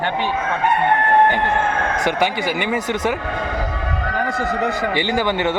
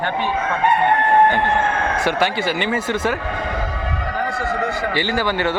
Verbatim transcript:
Happy for this moment. Thank you sir. Sir thank you sir. ನಿಮ್ಮ ಹೆಸರು sir? ನನ್ನ ಹೆಸರು ಸುದರ್ಶನ್. ಎಲ್ಲಿಂದ ಬಂದಿರೋದು?